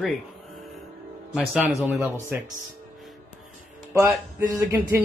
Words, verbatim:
Three. My son is only level six. But this is a continuation.